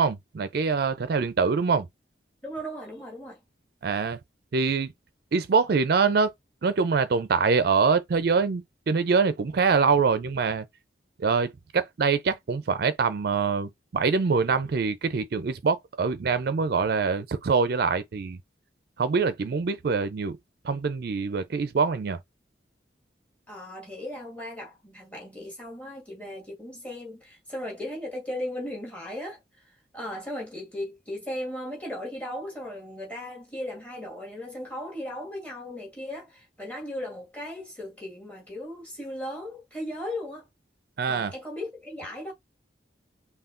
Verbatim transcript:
hông? Là cái, ơ, thể thao điện tử, đúng hông? Đúng, đúng, đúng rồi, đúng rồi, đúng rồi. À, thì E-sport thì nó nó nói chung là tồn tại ở thế giới trên thế giới này cũng khá là lâu rồi, nhưng mà, ờ, cách đây chắc cũng phải tầm, ờ, bảy đến mười năm thì cái thị trường E-sport ở Việt Nam nó mới, gọi là, sục sôi trở lại. Thì hông biết là chị muốn biết về nhiều thông tin gì về cái E-sport này nhỉ? Ờ, thì ý là hôm qua gặp thằng bạn chị xong á, chị về chị cũng xem, xong rồi chị thấy người ta chơi Liên Minh Huyền Thoại á. Ờ, xong rồi chị chị chị xem, ơ, mấy cái đội thi đấu, xong rồi người ta chia làm hai đội để lên sân khấu thi đấu với nhau này kia á, và nó như là một cái sự kiện mà, kiểu, siêu lớn thế giới luôn á. Ờ, À. em có biết cái giải đó